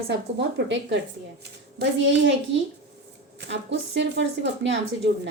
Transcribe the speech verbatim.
आपको बहुत प्रोटेक्ट करती है। बस यही है कि आपको सिर्फ और सिर्फ अपने आप से जुड़ना है।